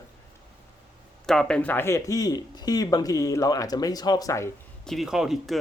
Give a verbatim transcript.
ก็เป็นสาเหตุที่ที่บางทีเราอาจจะไม่ชอบใส่ critical trigger